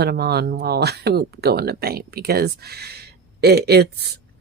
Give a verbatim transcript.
put them on while I'm going to paint, because it, it's